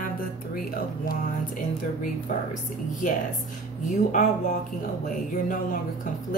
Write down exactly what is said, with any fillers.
have the Three of Wands in the reverse. Yes, you are walking away. You're no longer conflicted.